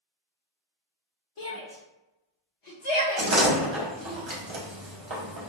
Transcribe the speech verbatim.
Damn it! Damn it!